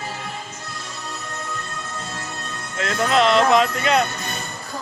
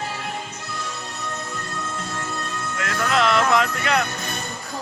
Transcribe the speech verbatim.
Ayun na nga, bati ka.